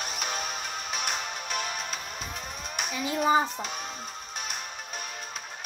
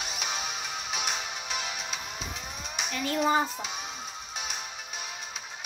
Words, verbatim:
And he lost something.